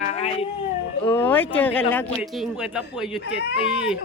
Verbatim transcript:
โอ้ยเจอกันแล้วจริงๆป่วยแล้วป่วยอยู่เจ็ดปี